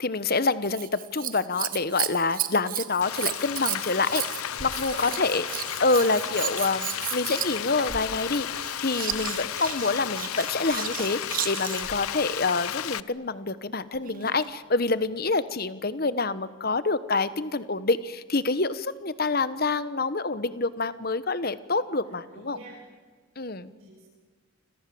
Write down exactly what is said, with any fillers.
thì mình sẽ dành thời gian để tập trung vào nó để, gọi là, làm cho nó trở lại cân bằng trở lại ấy. Mặc dù có thể, ờ, là, kiểu, ờ, mình sẽ nghỉ ngơi vài ngày đi, thì mình vẫn mong muốn là mình vẫn sẽ làm như thế để mà mình có thể, ờ, giúp mình cân bằng được cái bản thân mình lại. Bởi vì là mình nghĩ là chỉ cái người nào mà có được cái tinh thần ổn định thì cái hiệu suất người ta làm ra nó mới ổn định được mà, mới, gọi là, tốt được mà, đúng không? Ừm.